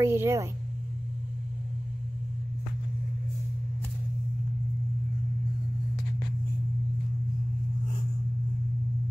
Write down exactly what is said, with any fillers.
What are you doing?